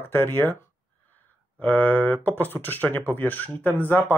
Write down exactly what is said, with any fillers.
bakterie, po prostu czyszczenie powierzchni. Ten zapach